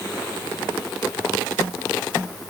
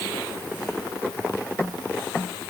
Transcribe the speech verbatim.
(no speech)